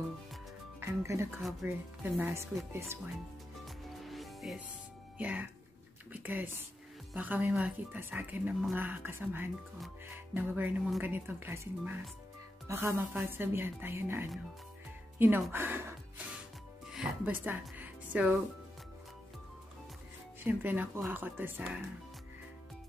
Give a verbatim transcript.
I'm gonna cover the mask with this one. This, yeah, because baka may makita sa akin ng mga kasamahan ko na wear ng mga ganitong klaseng mask. Baka mapagsabihan tayo na ano, you know. Basta, so, syempre nakuha ko to sa